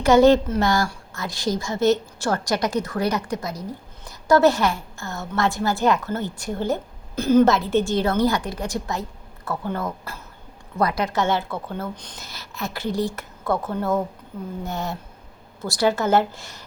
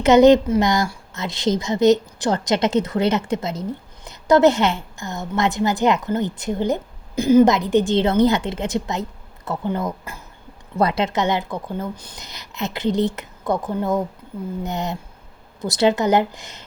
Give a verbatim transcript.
কালে আর সেইভাবে চর্চাটাকে ধরে রাখতে পারিনি। তবে হ্যাঁ, মাঝে মাঝে এখনও ইচ্ছে হলে বাড়িতে যে রঙই হাতের কাছে পাই, কখনো ওয়াটার কালার, কখনো অ্যাক্রিলিক, কখনো পোস্টার কালার,